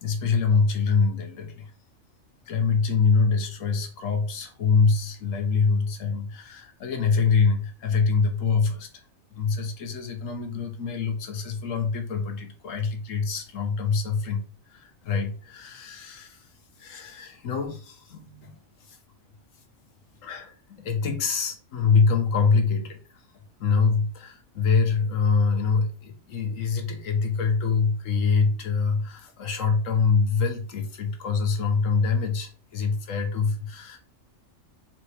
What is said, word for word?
especially among children and the elderly. Climate change, you know, destroys crops, homes, livelihoods, and again affecting affecting the poor first. In such cases, economic growth may look successful on paper, but it quietly creates long-term suffering. Right? You know, ethics mm, become complicated. You know, where uh, you know, i- is it ethical to create uh, a short-term wealth if it causes long-term damage? Is it fair to